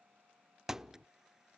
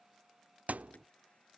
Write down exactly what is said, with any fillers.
(no speech)